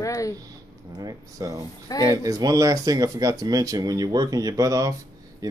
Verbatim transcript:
Right. All right. So, right. And there's one last thing I forgot to mention. When you're working your butt off,